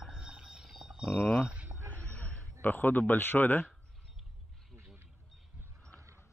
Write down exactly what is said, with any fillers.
О, походу большой, да?